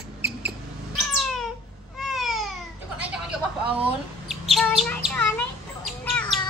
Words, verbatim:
Chứ con này cho vô bắp ổn. Cho nó cho nó tụi nó